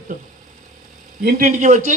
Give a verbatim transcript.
ఇంటింటికి వచ్చి